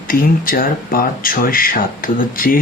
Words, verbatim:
তিন চার পাঁচ ছয় সাত, যে